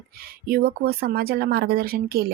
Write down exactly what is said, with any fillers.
युवक व समाजाला मार्गदर्शन केले.